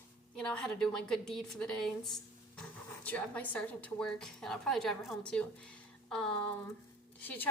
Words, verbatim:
you know, I had to do my good deed for the day and drive my sergeant to work, and I'll probably drive her home too. Um, she tried